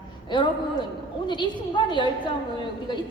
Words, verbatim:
여러분, 오늘 이 순간의 열정을 우리가